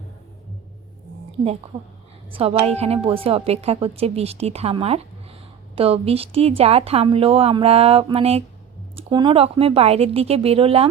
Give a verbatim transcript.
দেখো সবাই এখানে বসে অপেক্ষা করছে বৃষ্টি থামার। তো বৃষ্টি যা থামলো, আমরা মানে কোনো রকমে বাইরের দিকে বেরোলাম।